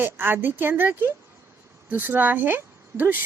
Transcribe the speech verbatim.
आदि केंद्र की, दुसरं आहे दृश्य